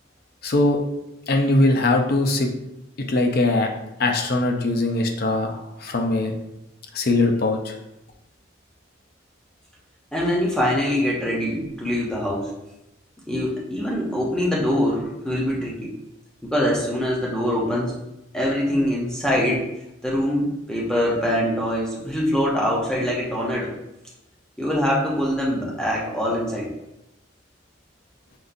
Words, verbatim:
So, and you will have to sip it like a astronaut using a straw from a sealed pouch. And when you finally get ready to leave the house, you, even opening the door will be tricky because as soon as the door opens, everything inside the room, paper, pen, toys, will float outside like a tornado. You will have to pull them back all inside.